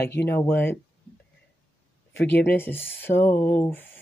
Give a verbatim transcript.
Like, you know what? Forgiveness is so